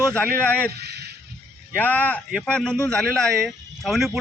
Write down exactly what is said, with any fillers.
झालेले आहेत. या एफ आय आर नोंदून झालेला आहे. छावणी